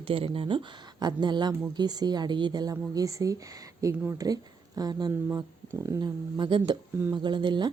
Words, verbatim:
ಇದ್ದೇನೆ ನಾನು. ಅದನ್ನೆಲ್ಲ ಮುಗಿಸಿ ಅಡುಗೆದೆಲ್ಲ ಮುಗಿಸಿ ಈಗ ನೋಡ್ರಿ ನನ್ನ ಮ ನನ್ನ ಮಗಂದು ಮಗಳದೆಲ್ಲ